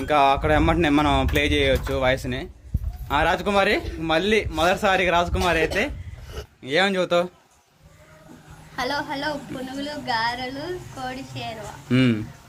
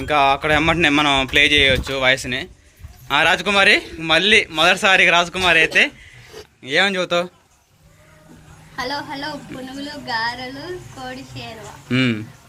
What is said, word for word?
ఇంకా అక్కడ ఎమ్మటనే మనం ప్లే చేయవచ్చు వాయిస్ని. రాజకుమారి మళ్ళీ మొదటిసారి రాజకుమారి అయితే ఏమని చెబుతావు? హలో హలో పునుగులు గారెలు కోడి షేర్వా.